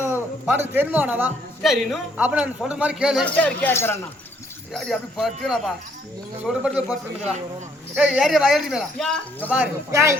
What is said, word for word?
பாட்டு தெரியுமா உனவா? சரி அப்ப நான் சொல்ற மாதிரி கேளு. சரி கேட்கறேன். யாரி அப்படி படுத்துறாப்பா சொல்ற படுத்து படுத்துறான். ஏய் யாரி வயல்டி மேல இங்க பாரு. ஏய்